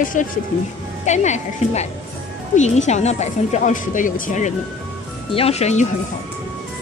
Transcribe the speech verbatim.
奢侈品该卖还是卖，不影响那百分之二十的有钱人呢。你要生意很好。